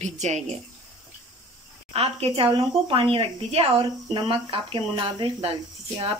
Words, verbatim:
भीग जाएंगे। आपके चावलों को पानी रख दीजिए और नमक आपके मुताबिक डाल दीजिए। आप